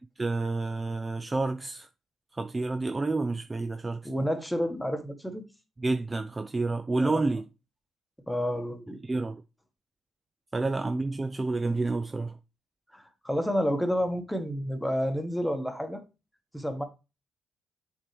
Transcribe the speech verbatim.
آه، شاركس خطيرة، دي قريبة مش بعيدة شاركس. وناتشرال، عارف ناتشرال؟ جدا خطيرة، ولونلي اه. خطيرة. فلا لا، عاملين شوية شغل جامدين أوي بصراحة. خلاص انا لو كده بقى ممكن نبقى ننزل ولا حاجة تسمع.